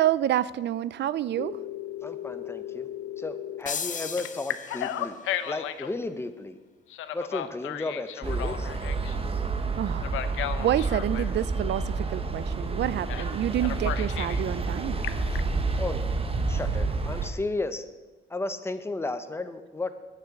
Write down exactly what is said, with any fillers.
Hello, good afternoon. How are you? I'm fine, thank you. So, have you ever thought deeply, hey, like Lincoln. really deeply, what your dream job actually is? Oh. Why suddenly this philosophical question? What happened? You didn't get your salary on time? Oh, shut it. I'm serious. I was thinking last night, what